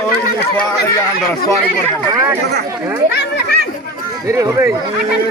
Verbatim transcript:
সোয়ার উপর